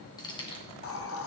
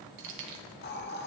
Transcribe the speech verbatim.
(no speech)